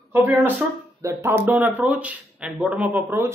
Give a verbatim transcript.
Hope you understood the top-down approach and bottom-up approach.